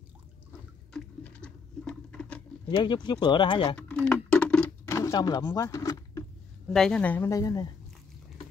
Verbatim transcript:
Dớt chút chút lửa ra hả vậy? Ừ. Nó trong lụm quá. Bên đây đó nè, bên đây đó nè.